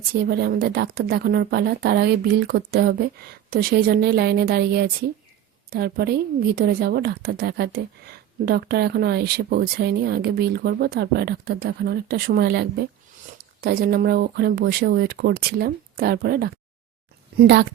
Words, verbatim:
এবারে আমাদের ডাক্তার দেখানোর পালা, তার আগে বিল করতে হবে, তো সেই জন্যই লাইনে দাঁড়িয়ে আছি। তারপরেই ভিতরে যাব ডাক্তার দেখাতে। ডক্টর এখনও এসে পৌঁছায়নি, আগে বিল করব তারপরে ডাক্তার দেখানো, অনেকটা সময় লাগবে, তাই জন্য আমরা ওখানে বসে ওয়েট করছিলাম। তারপরে ডাক্তার